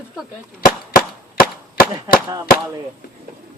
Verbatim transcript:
Sto che? Male.